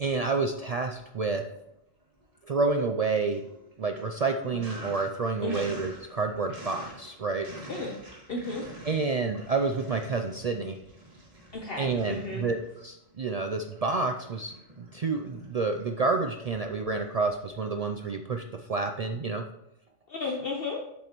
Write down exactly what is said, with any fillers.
And I was tasked with throwing away, like recycling or throwing away this cardboard box, right? Mm-hmm. And I was with my cousin Sydney. Okay. And mm-hmm. this, you know, this box was too, the, the garbage can that we ran across was one of the ones where you push the flap in, you know? Mm-hmm.